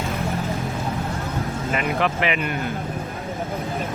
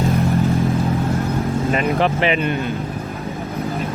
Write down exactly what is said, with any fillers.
นั่นก็เป็น